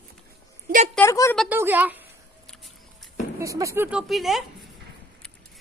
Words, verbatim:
देख तेरे को बता गया क्रिसमस की टोपी दे